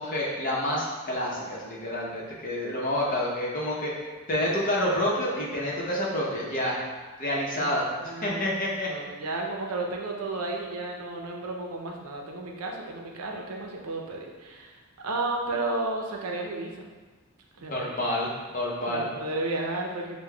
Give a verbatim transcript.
que las más clásicas, literalmente, que lo más bacano, que es como que tener tu carro propio y tener tu casa propia, ya, realizada. Ya como que lo tengo todo ahí, ya no, no embromo con más nada. Tengo mi casa, tengo mi carro, ¿qué más puedo pedir? Ah, pero sacaría mi visa. Normal, normal. Poder viajar, porque